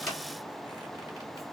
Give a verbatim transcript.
(no speech)